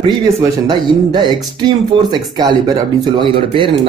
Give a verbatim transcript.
Previous version தான் இந்த extreme force Excalibur அப்படின்னு சொல்லுவாங்க. இதோட பேர் எனக்கு